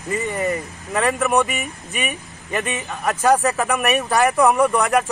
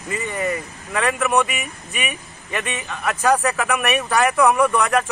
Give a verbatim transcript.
नरेंद्र मोदी जी यदि अच्छा से कदम नहीं उठाए तो हम लोग दो हजार